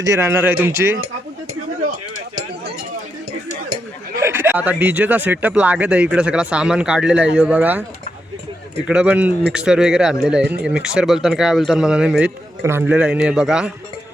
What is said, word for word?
जे राहणार आहे तुमची आता डीजेचा सेटअप लागत आहे. इकडे सगळं सामान काढलेलं आहे. बघा इकडं पण मिक्सर वगैरे आणलेलं आहे. मिक्सर बोलताना काय बोलताना मला नाही माहीत पण आणलेलं आहे. बघा